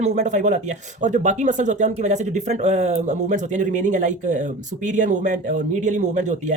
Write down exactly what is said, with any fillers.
movement of eyeball आती है, और जो बाकी मसल्स होते हैं उनकी वजह से जो डिफरेंट मूवमेंट्स होती हैं जो रिमेनिंग है, लाइक सुपीरियर मूवमेंट और मीडियली मूवमेंट जो होती है